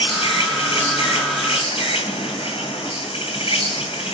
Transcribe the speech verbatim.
(no speech)